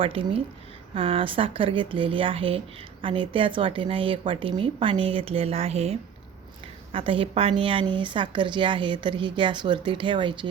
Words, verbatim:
वाटी मी साखर घेतलेली आहे आणि त्याच वाटीनं एक वाटी मी पाणी घेतलेलं आहे। आता हे पाणी आणि साखर जी आहे तर ही गॅसवरती ठेवायची